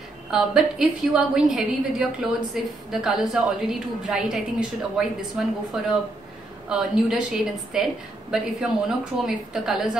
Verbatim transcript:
Uh, but if you are going heavy with your clothes, if the colors are already too bright, I think you should avoid this one. Go for a uh, nuder shade instead. But if you're monochrome, if the colors